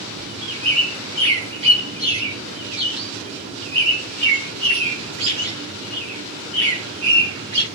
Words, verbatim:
(no speech)